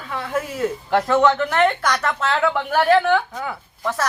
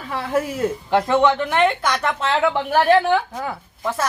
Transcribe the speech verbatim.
હા હરી કશો વાંધો નહીં કાચા પાયાનો બંગલા રે ને હા પસા